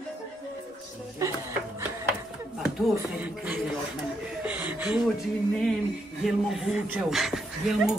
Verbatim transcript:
A to se rekli, jel moguće, jel moguće,